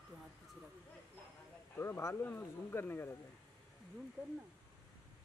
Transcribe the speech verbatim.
तो हाथ पीछे रख, थोड़ा बाहर लो, जूम करने का रहता है, जूम करना।